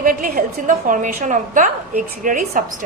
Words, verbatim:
ultimately helps in the formation of the auxiliary substance.